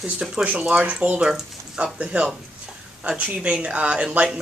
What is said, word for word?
is to push a large boulder up the hill, achieving uh, enlightenment